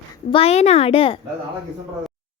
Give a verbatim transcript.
Wayanad.